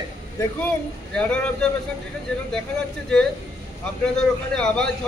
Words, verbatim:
দেখুন radar observation থেকে যেটা দেখা যাচ্ছে যে আপনাদের ওখানে আবার